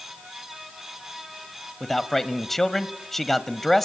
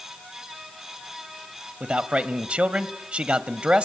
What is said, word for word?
Without frightening the children, she got them dressed